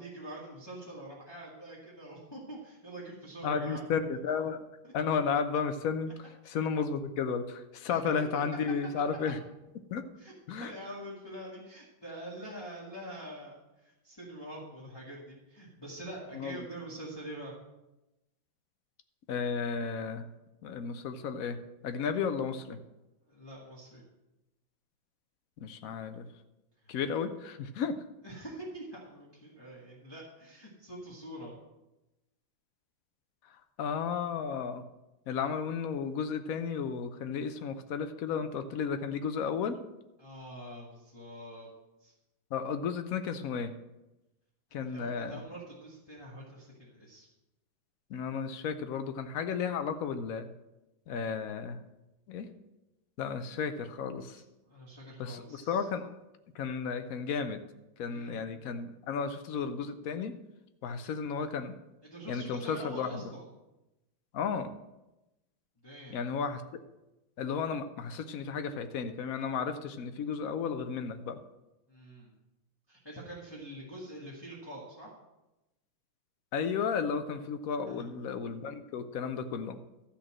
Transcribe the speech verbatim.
يجي بعد المسلسل اروح قاعد بقى كده و- يلا جبت شغل يا قاعد عم. مستني فاهم. انا وانا قاعد بقى مستني، استنى ما اظبط الجدول الساعة تلاتة عندي مش عارف ايه. يا عم الفلاني ده قال لها قال لها سينما هوب والحاجات دي. بس لا، جايب ده مسلسل ايه بقى؟ آه المسلسل ايه، اجنبي ولا مصري؟ لا مصري. مش عارف. كبير قوي. يا عم كبير آه، لا، صوت وصورة. اه اللي عملوا منه جزء تاني وكان ليه اسم مختلف كده، وانت قلت لي ده كان ليه جزء اول. اه بالظبط. آه، الجزء التاني كان اسمه ايه؟ كان انت انت اول ما آه، قلت الجزء التاني حاولت افتكر الاسم. انا مش فاكر برضو، كان حاجة ليها علاقة بال آه... ايه، لا مش فاكر خالص. انا مش فاكر بس بس هو خالص. كان كان كان جامد. كان امم. يعني كان انا ما شفتش غير الجزء التاني، وحسيت ان هو كان انت ما يعني شفتش الجزء كمسلسل الاول لوحده. اصلا؟ اه دام. يعني هو حس... اللي هو انا ما ما حسيتش ان في حاجه فايتاني فاهم، يعني انا ما عرفتش ان في جزء اول غير منك بقى. امم. انت كان في الجزء اللي فيه لقاء صح؟ ايوه اللي هو كان فيه لقاء امم. وال... والبنك والكلام ده كله.